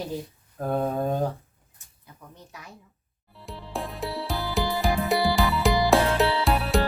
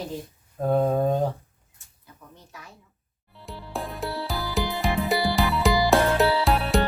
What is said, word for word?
ดิเออแต่ผมไม่ตายเนาะ